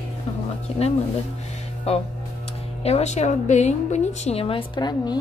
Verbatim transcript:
Vamos aqui, né, Amanda? Ó, eu achei ela bem bonitinha, mas pra mim